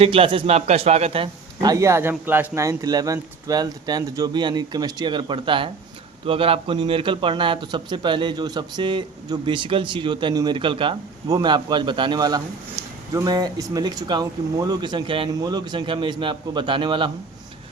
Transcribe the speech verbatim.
Classes में आपका स्वागत है। आइए आज हम class ninth eleventh twelfth tenth जो भी यानी केमिस्ट्री अगर पढ़ता है तो अगर आपको न्यूमेरिकल पढ़ना है तो सबसे पहले जो सबसे जो बेसिकल चीज़ होता है न्यूमेरिकल का वो मैं आपको आज बताने वाला हूँ। जो मैं इसमें लिख चुका हूँ कि मोलों की संख्या यानी मोलों की संख्या मैं इसमें आपको बताने वाला हूँ।